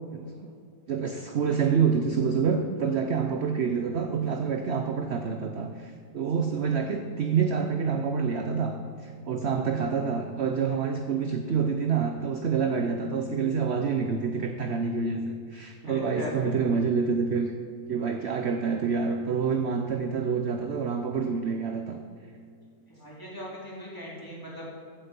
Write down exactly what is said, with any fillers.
जब school assembly होती थी सुबह सुबह, तब जाके आम पापड़ खरीद लेता था और क्लास में बैठ के आम पापड़ खाता रहता था। तो वो सुबह जाके तीन या चार पैकेट आम पापड़ ले आता था और शाम तक खाता था। और जब हमारी स्कूल की छुट्टी होती थी ना, तो उसका गला बैठ जाता था, उसके गले से आवाज़ ही निकलती थी इकट्ठा खाने की वजह से। अरे भाई इसको इतने मजे लेते थे फिर कि भाई क्या करता है तो यार, पर वो भी मानता नहीं था, रोज जाता था और आम पापड़ जरूर लेके आता था।